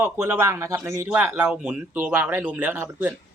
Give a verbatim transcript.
ก็ควรระวังนะครับในที่ที่ว่าเราหมุนตัววาล์วได้ลมแล้วนะครับเพื่อนๆ